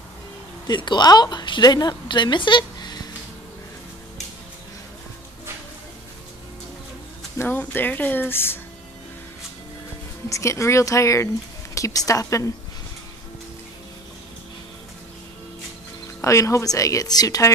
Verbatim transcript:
Did it go out? Did I not? Did I miss it? No, there it is. It's getting real tired. Keep stopping. All I can hope is that it gets too tired.